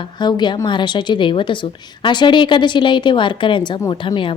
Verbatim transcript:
अवघ्या महाराष्ट्राचे दैवत असून आषाढी एकादशीला इथे वारकऱ्यांचा मोठा मेळावा